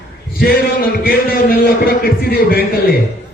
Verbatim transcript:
Share ನನ್ನ ಕೇಳಿದವ್ರನ್ನೆಲ್ಲ ಕೂಡ ಕಟ್ಸಿದೀವಿ bank ಅಲ್ಲಿ.